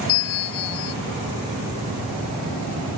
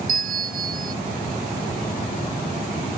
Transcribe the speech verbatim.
(no speech)